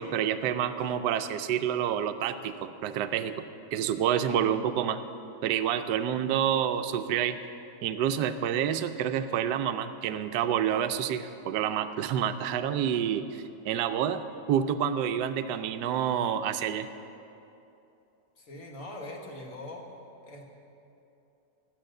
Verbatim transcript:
pero ella fue más como, por así decirlo, lo, lo táctico, lo estratégico, que se supo desenvolver un poco más. Pero igual, todo el mundo sufrió ahí. Incluso después de eso, creo que fue la mamá, que nunca volvió a ver a sus hijos, porque la, la mataron y en la boda, justo cuando iban de camino hacia allá. Sí, no, de hecho llegó,